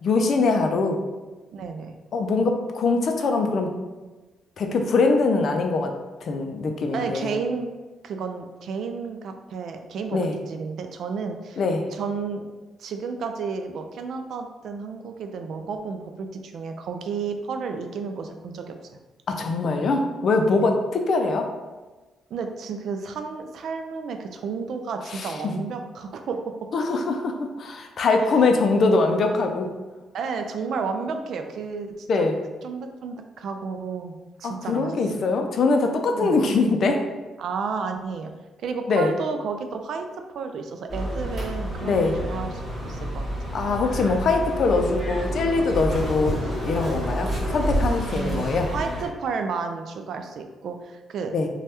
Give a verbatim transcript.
요신의 하루. 네네. 어 뭔가 공차처럼 그럼 대표 브랜드는 아닌 것 같은 느낌인데. 아니 개인 그건 개인 카페 개인 버거집인데 네. 저는 네. 전 지금까지 뭐 캐나다든 한국이든 먹어본 버블티 중에 거기 펄을 이기는 곳에 본 적이 없어요. 아 정말요? 왜 뭐가 특별해요? 근데 그 삶, 삶의 그 정도가 진짜 완벽하고 달콤의 정도도 완벽하고 네 정말 완벽해요. 그 진짜 네. 쫀득쫀득하고 진짜 아 그런 맛있어요. 게 있어요? 저는 다 똑같은 느낌인데? 아 아니에요. 그리고 네. 펄도 거기도 화이트 펄도 있어서 애들은 그런 네. 거 좋아할 수 있을 것 같아요. 아 혹시 뭐 화이트 펄 넣어주고 젤리도 넣어주고 이런 건가요? 선택할 수 있는 거예요? 화이트 펄만 추가할 수 있고 그 네.